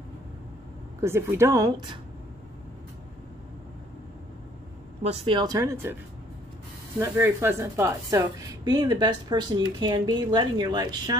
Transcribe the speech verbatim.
Because if we don't, what's the alternative? It's not a very pleasant thought. So being the best person you can be, letting your light shine.